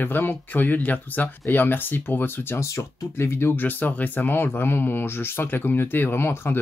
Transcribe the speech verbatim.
Vraiment curieux de lire tout ça. D'ailleurs, merci pour votre soutien sur toutes les vidéos que je sors récemment. Vraiment, mon, je sens que la communauté est vraiment en train de